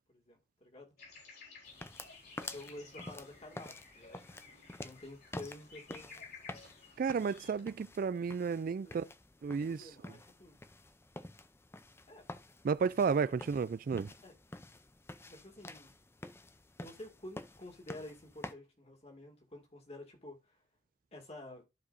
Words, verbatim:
por exemplo, tá ligado? Então o lance da parada é cagar, não tem coisa. Cara, mas sabe que pra mim não é nem tanto isso. Mas pode falar, vai, continua, continua. É, mas assim, eu não sei o quanto considera isso importante no relacionamento, o quanto considera, tipo, essa